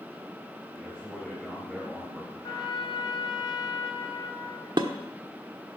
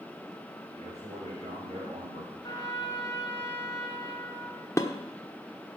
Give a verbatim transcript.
That's what it is on there on purpose.